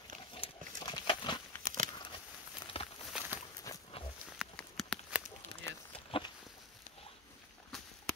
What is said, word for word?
Jetzt.